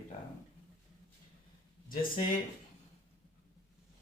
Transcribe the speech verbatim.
जैसे